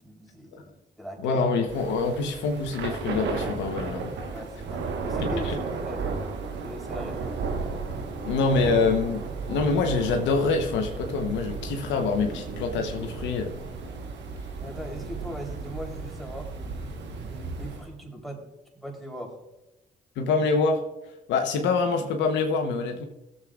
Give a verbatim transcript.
C'est de la Ouais, non, mais ils font, en plus, ils font pousser des fruits là-bas sur Marvel, là. Ouais, c'est vrai. Mais c'est pas les Donc, chocolats, quoi. C'est c'est la raison. non, mais, euh, non, mais moi, j'ai- j'adorerais, enfin, je sais pas toi, mais moi, je kifferais avoir mes petites plantations de fruits. euh. Attends, est-ce que toi, vas-y, dis-moi, je veux savoir. Les fruits, tu peux pas, tu peux pas te les voir. Je peux pas me les voir. Bah, c'est pas vraiment, je peux pas me les voir, mais honnêtement.